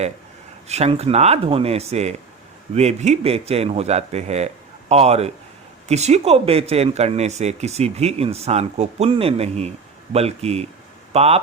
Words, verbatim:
शंखनाद होने से वे भी बेचैन हो जाते हैं, और किसी को बेचैन करने से किसी भी इंसान को पुण्य नहीं बल्कि पाप